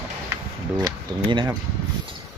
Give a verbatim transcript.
ดูตรงนี้นะครับ